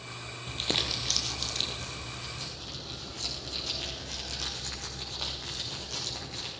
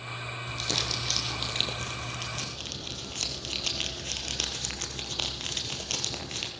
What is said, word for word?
(no speech)